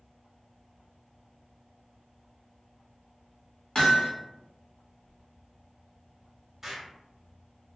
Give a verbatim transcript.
(no speech)